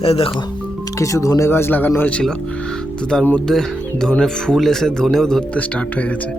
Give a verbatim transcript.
এই দেখো কিছু ধনে গাছ লাগানো হয়েছিল, তো তার মধ্যে ধনে ফুল এসে ধনেও ধরতে স্টার্ট হয়ে গেছে।